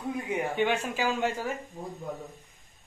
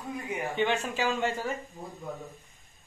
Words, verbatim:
Preparation কেমন ভাই? তবে বহুত ভালো।